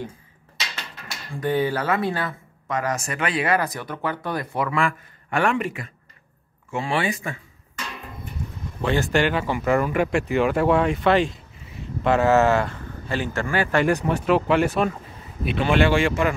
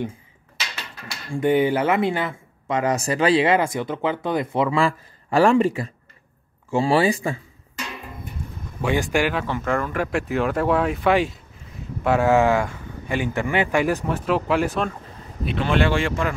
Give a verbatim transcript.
de la lámina para hacerla llegar hacia otro cuarto de forma alámbrica, como esta. Voy a estar a comprar un repetidor de Wi-Fi para el internet. Ahí les muestro cuáles son y cómo le hago yo para